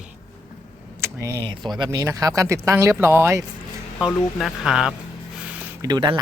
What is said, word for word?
นี่สวยแบบนี้นะครับการติดตั้งเรียบร้อยเข้ารูปนะครับไปดูด้านหลัง